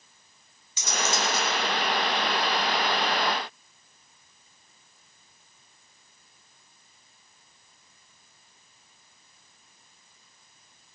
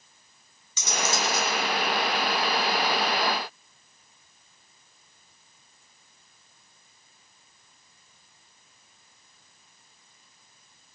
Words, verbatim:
(no speech)